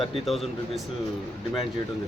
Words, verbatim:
thirty thousand rupees demand చేయడం